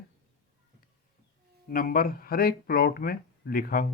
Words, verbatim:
number हर एक plot में लिखा हुआ